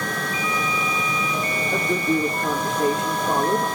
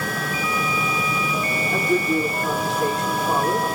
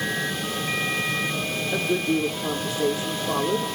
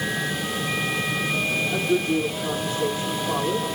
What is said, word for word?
A good deal of conversation followed.